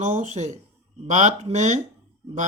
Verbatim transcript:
नौ से बात में